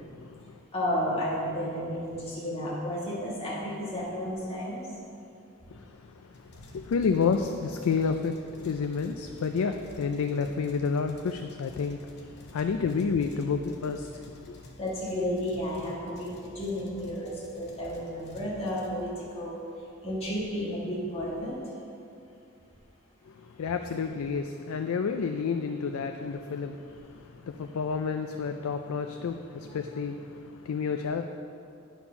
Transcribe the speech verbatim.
Oh, I've been meaning to see that. Was it as epic as everyone says? It really was. The scale of it is immense, but yeah, the ending left me with a lot of questions. I think I need to reread the book first. That's a good idea. I haven't read Dune in years, but I remember the political intrigue being a big part of it. It absolutely is, and they really leaned into that in the film. The performances were top notch too, especially Timio Chalamet.